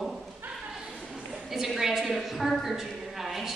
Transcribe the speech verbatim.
is a graduate of Parker Junior High.